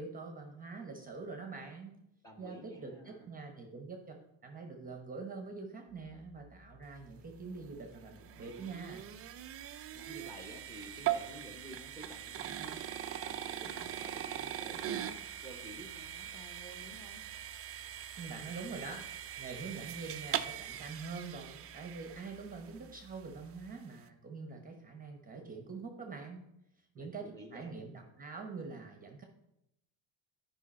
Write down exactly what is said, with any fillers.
Yếu tố văn hóa, lịch sử rồi đó bạn. Đồng Giao ý tiếp trực tiếp nha. nha thì cũng giúp cho cảm thấy được gần gũi hơn với du khách nè và tạo ra những cái chuyến đi du lịch thật là đặc biệt nha. Như vậy á, thì cái nghề hướng dẫn viên nó sẽ dành cho rồi chỉ biết khai phá cao hơn đúng không? Nhưng bạn nói đúng rồi đó, nghề hướng dẫn viên nha sẽ cạnh tranh hơn rồi, tại vì ai cũng cần kiến thức sâu về văn hóa mà cũng như là cái khả năng kể chuyện cuốn hút đó bạn. Những cái Thú vị trải quá. nghiệm độc đáo như là dẫn khách